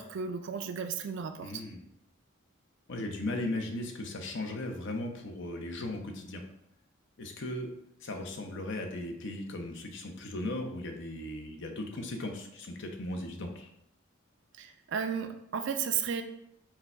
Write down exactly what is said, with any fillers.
que le courant du Gulf Stream le rapporte. Mmh. Moi, j'ai du mal à imaginer ce que ça changerait vraiment pour euh, les gens au quotidien. Est-ce que ça ressemblerait à des pays comme ceux qui sont plus au nord, où il y a des, il y a d'autres conséquences qui sont peut-être moins évidentes? Euh, en fait, ça serait